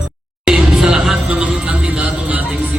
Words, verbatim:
Sa lahat ng mga kandidato nating